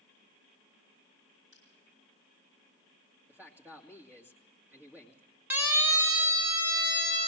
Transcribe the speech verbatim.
The fact about me is, and he winked,